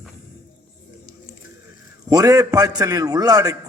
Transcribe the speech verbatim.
ஒரே பாய்ச்சலில் உள்ளாடை